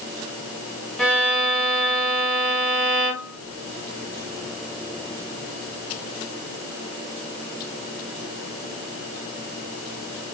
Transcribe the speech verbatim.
(no speech)